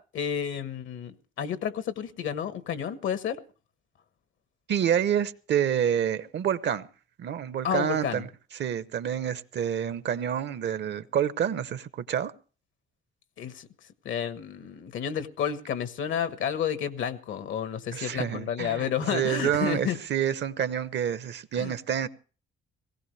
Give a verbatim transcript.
Em, hay otra cosa turística, ¿no? ¿Un cañón, puede ser? Sí, hay este, un volcán, ¿no? Un Ah, un volcán, volcán. tam- sí, también este, un cañón del Colca, no sé si has escuchado. Es- em, Cañón del Colca, me suena algo de que es blanco, o no sé si es Sí, blanco en realidad, pero sí, es un, es- sí, es un cañón que es, es bien extenso.